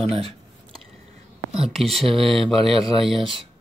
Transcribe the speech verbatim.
Aquí se ve varias rayas